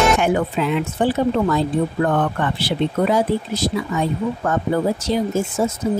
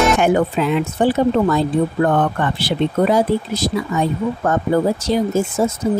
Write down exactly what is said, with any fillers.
Hello friends, welcome to my new blog. आप सभी को राधे कृष्णा। आई होप आप लोग अच्छे होंगे, स्वस्थ होंगे।